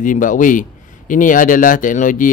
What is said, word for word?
Zimbabwe. Ini adalah teknologi